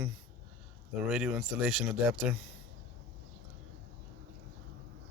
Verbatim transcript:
The radio installation adapter.